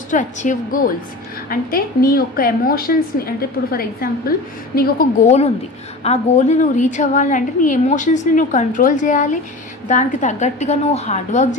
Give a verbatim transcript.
To achieve goals. అంటే నీ యొక్క ఎమోషన్స్ని, అంటే ఇప్పుడు ఫర్ ఎగ్జాంపుల్ నీకు ఒక గోల్ ఉంది, ఆ గోల్ని నువ్వు రీచ్ అవ్వాలి అంటే నీ ఎమోషన్స్ని నువ్వు కంట్రోల్ చేయాలి, దానికి తగ్గట్టుగా నువ్వు హార్డ్ వర్క్